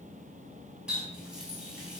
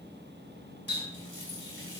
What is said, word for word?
(no speech)